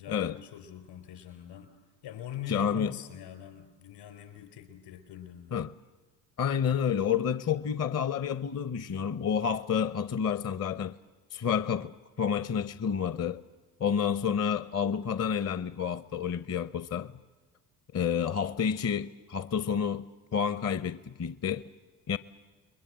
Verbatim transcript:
Evet. Cami'nin çocuğu kontenjanından. Ya Mourinho'yu Cami. yapamazsın ya. Ben dünyanın en büyük teknik direktörlerinden. Hı. Aynen öyle. Orada çok büyük hatalar yapıldığını düşünüyorum. O hafta hatırlarsan zaten Süper Kupa, Kupa maçına çıkılmadı. Ondan sonra Avrupa'dan elendik o hafta Olympiakos'a. Ee, hafta içi, hafta sonu puan kaybettik ligde.